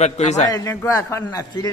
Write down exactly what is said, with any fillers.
এনেকুৱা এখন নাছিল।